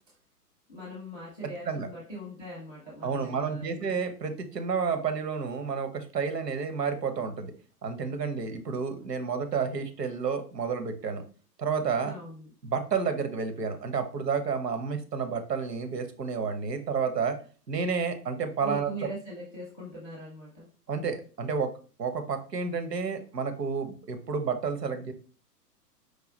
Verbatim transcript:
మనం మా ఖచ్చితంగా. చర్యాలను బట్టి ఉంటాయన్నమాట మన అవును. మనం దగ్గర చేసే ప్రతి చిన్న పనిలోనూ మన ఒక స్టైల్ అనేది మారిపోతా ఉంటది. అంతెందుకండి ఇప్పుడు నేను మొదట హెయిర్ స్టైల్‌లో మొదలుపెట్టాను. తర్వాత అవును. బట్టల దగ్గరికి వెళ్ళిపోయాను. అంటే అప్పటిదాకా మా అమ్మ ఇస్తున్న బట్టల్ని వేసుకునేవాడిని. తర్వాత నేనే అంటే పలానా మీకు చొ మీరే సెలెక్ట్ చేసుకుంటున్నారనమాట. అంతే. అంటే ఒక ఒక పక్కేంటంటే మనకు ఎప్పుడు బట్టలు సెలెక్ట్ జే